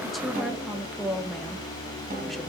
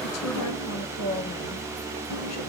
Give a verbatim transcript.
two hundred pound parole man option.